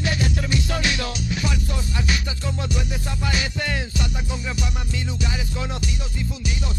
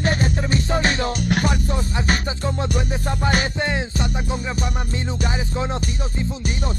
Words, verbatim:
Entre mi sonido, falsos artistas como el duende desaparecen, saltan con gran fama en mil lugares conocidos, difundidos.